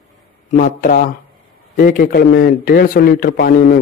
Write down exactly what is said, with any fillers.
मात्रा एक एकड़ में डेढ़ सौ लीटर पानी में